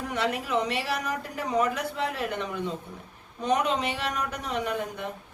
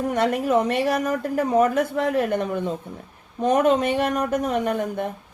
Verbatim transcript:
അല്ലെങ്കിൽ omega നോട്ടിൻ്റെ modulus value അല്ല നമ്മൾ നോക്കുന്നത്. മോഡ് ഒമേഗ നോട്ട് എന്ന് പറഞ്ഞാൽ എന്താ?